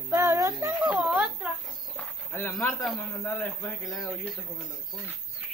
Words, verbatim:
Pero yo tengo otra. A la Marta vamos a mandarla después de que le haga hoyitos con el arpón.